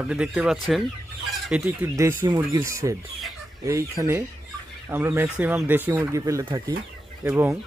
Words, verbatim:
আপনি দেখতে পাচ্ছেন এটি একটি দেশি মুরগির শেড। এইখানে আমরা ম্যাক্সিমাম দেশি মুরগি পেলে থাকি এবং